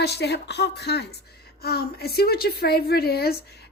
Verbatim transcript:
They have all kinds. Um, and see what your favorite is.